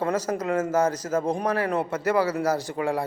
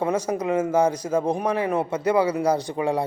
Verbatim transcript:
ಕವನ ಸಂಕಲನದಿಂದ ಆರಿಸಿದ ಬಹುಮಾನ ಎನ್ನುವ ಪದ್ಯಭಾಗದಿಂದ ಆರಿಸಿಕೊಳ್ಳಲಾಗಿದೆ.